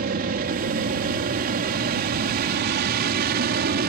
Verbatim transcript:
(no speech)